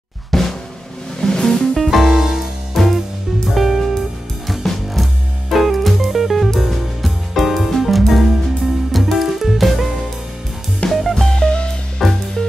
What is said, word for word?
(no speech)